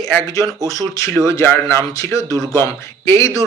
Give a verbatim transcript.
একজন অসুর ছিল যার নাম ছিল দুর্গম। এই